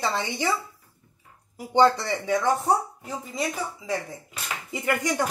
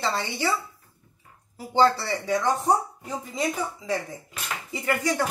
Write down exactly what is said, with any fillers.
amarillo, un cuarto de, de rojo y un pimiento verde. Y trescientos